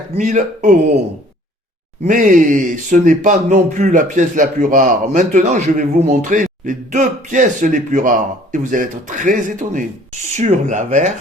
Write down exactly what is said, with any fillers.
mille euros. Mais ce n'est pas non plus la pièce la plus rare. Maintenant, je vais vous montrer les deux pièces les plus rares. Et vous allez être très étonnés. Sur l'avers,